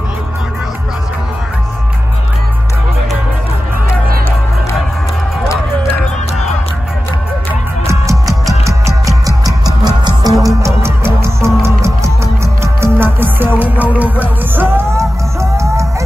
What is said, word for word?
And I can tell we know the rest.